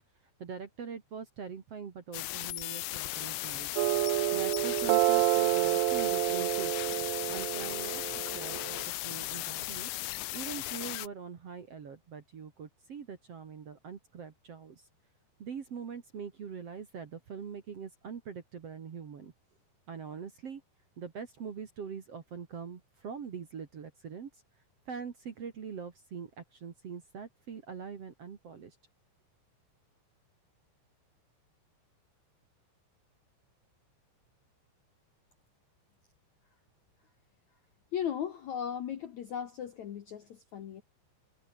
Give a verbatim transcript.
The directorate was terrifying but also hilarious simultaneously. The actors themselves were laughing between takes and trying not to cry at the scene entirely. Even crew were on high alert, but you could see the charm in the unscripted chows. These moments make you realize that the filmmaking is unpredictable and human. And honestly, the best movie stories often come from these little accidents. Fans secretly love seeing action scenes that feel alive and unpolished. You know, uh, makeup disasters can be just as funny.